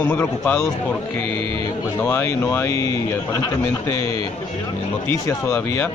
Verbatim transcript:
Muy preocupados porque pues no hay, no hay aparentemente noticias todavía